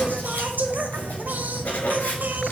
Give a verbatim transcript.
(no speech)